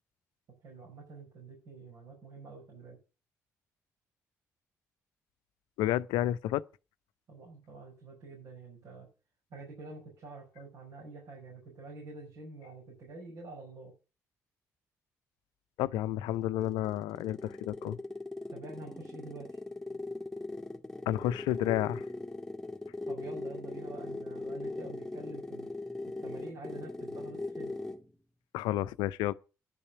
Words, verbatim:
طب حلو، عامة انت اديتني معلومات مهمة أوي، خلي بالك. بجد يعني استفدت. طبعا طبعا استفدت جدا، يعني انت الحاجات دي كلها ما كنتش أعرف كويس عنها أي حاجة، يعني كنت باجي كده الجيم، يعني كنت جاي كده على الله. طب يا عم الحمد لله إن انا قدرت افيدك اهو. طب احنا هنخش ايه دلوقتي؟ هنخش دراع. طب يلا يلا بينا بقى، احنا بقالنا كتير أوي بنتكلم في التمارين، عايز انفذ بقى بس كده. خلاص ماشي يلا.